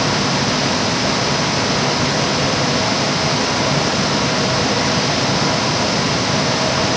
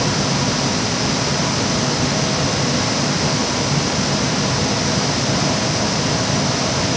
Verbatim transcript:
(no speech)